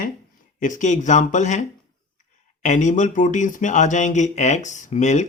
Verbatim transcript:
इसके एग्जाम्पल हैं, animal proteins में आ जाएंगे एग्स, मिल्क,